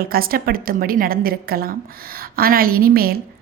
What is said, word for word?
கஷ்டப்படுத்தும்படி நடந்திருக்கலாம். ஆனால் இனிமேல்